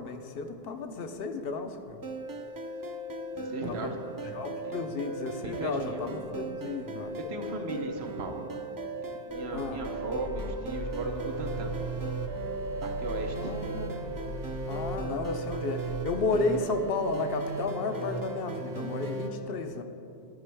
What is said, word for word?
Bem cedo tava dezesseis graus, cara. dezesseis graus? Já o friozinho, dezesseis graus, já tava friozinho. Cara. Eu tenho família em São Paulo. Minha, ah. minha avó, meus tios moram no Butantã, parte oeste. Ah, não, eu sei onde é. Eu morei em São Paulo, na capital, a maior parte da minha vida. Eu morei vinte e três anos.